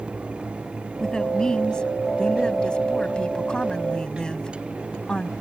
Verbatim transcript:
Without means, they lived as poor people commonly live, on